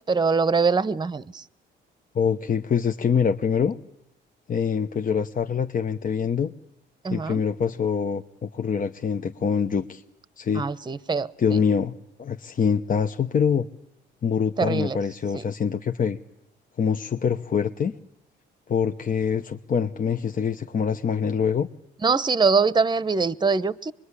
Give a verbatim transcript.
pero logré ver las imágenes. Ok, pues es que mira, primero, eh, pues yo la estaba relativamente viendo y Ajá. primero pasó, ocurrió el accidente con Yuki, Ay, ¿sí? sí, feo, Dios sí, mío, accidentazo, pero brutal me terribles, pareció. O sea, sí. siento que fue como súper fuerte porque, su- bueno, tú me dijiste que viste como las imágenes luego. No, sí, luego vi también el videito de Yuki